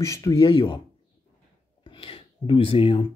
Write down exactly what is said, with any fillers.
Substituir aí, ó, duzentos